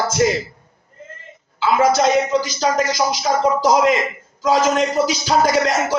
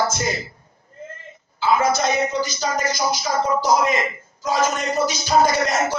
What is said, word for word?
আছে। আমরা চাই এই প্রতিষ্ঠানটাকে সংস্কার করতে হবে, প্রয়োজনে এই প্রতিষ্ঠানটাকে ব্যান